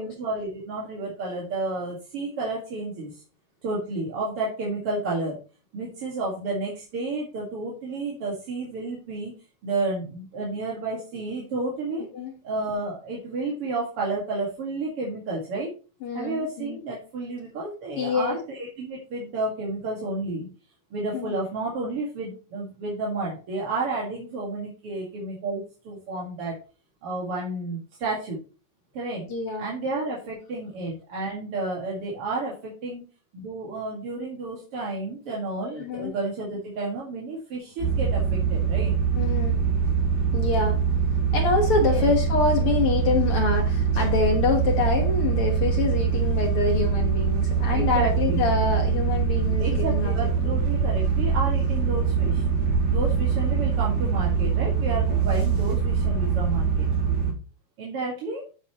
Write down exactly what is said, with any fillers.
Sorry, not river color, the sea color changes totally of that chemical color. Mixes of the next day, the totally the sea will be the, the nearby sea totally. Uh, it will be of color, color, fully chemicals, right? Have you ever seen that fully? Because they are Yes. creating it with the chemicals only, with the full of not only with uh, with the mud. They are adding so many che- chemicals to form that uh, one statue. Correct, Yeah. and they are affecting it, and uh, they are affecting do, uh, during those times and all. The Mm-hmm. Ganesh Chaturthi time, no, many fishes get affected, right? Mm. Yeah. And also the Yes. fish was being eaten uh, at the end of the time. The fish is eating by the human beings, and directly Exactly. the human being is getting Exactly, you are affected. totally correct. We are eating those fish. Those fish only will come to market, right? We are buying those fish only from market. Indirectly,